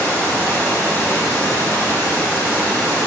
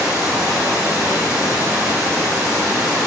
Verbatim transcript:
(no speech)